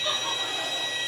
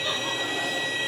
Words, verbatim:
(no speech)